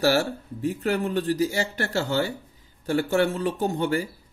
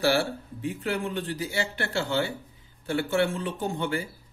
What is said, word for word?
তার বিক্রয় মূল্য যদি এক টাকা হয় তাহলে ক্রয় মূল্য কম হবে